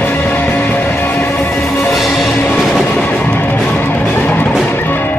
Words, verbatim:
(no speech)